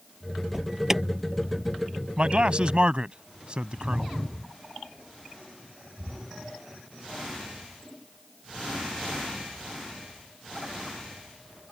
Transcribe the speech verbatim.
My glass is Margaret, said the colonel.